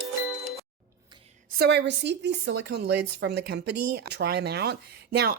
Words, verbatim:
So I received these silicone lids from the company. Try them out. Now,